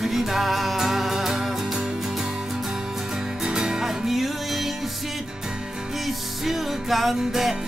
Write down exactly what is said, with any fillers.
入院しいっしゅうかんで